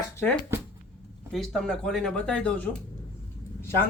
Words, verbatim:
છે પીસ તમને ખોલીને બતાવી દઉં છું. શાંતિ